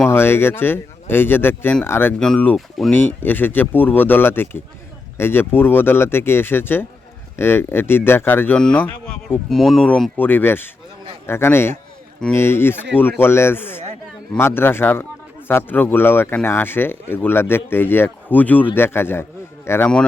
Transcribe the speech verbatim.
হয়ে গেছে। এই যে দেখছেন আরেকজন লোক, উনি এসেছে পূর্বদলা থেকে। এই যে পূর্বদলা থেকে এসেছে এটি দেখার জন্য। খুব মনোরম পরিবেশ। এখানে স্কুল কলেজ মাদ্রাসার ছাত্রগুলাও এখানে আসে এগুলা দেখতে। এই যে এক হুজুর দেখা যায়, এরা মনে